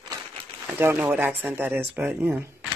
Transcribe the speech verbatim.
I don't know what accent that is, but, you know.